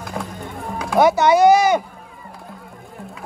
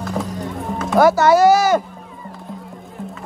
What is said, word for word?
ओ ताई